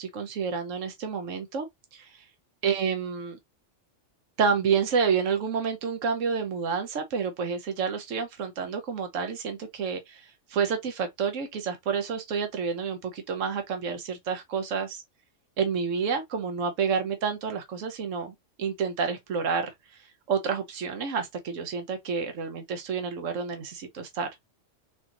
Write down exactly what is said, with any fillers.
estoy considerando en este momento. Em, También se debió en algún momento un cambio de mudanza, pero pues ese ya lo estoy afrontando como tal y siento que fue satisfactorio y quizás por eso estoy atreviéndome un poquito más a cambiar ciertas cosas en mi vida, como no apegarme tanto a las cosas, sino intentar explorar otras opciones hasta que yo sienta que realmente estoy en el lugar donde necesito estar.